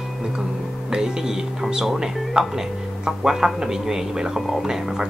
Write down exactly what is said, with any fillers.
Mình cần để ý cái gì? Thông số nè, tóc nè, tóc quá thấp nó bị nhòe như vậy là không ổn nè, mình phải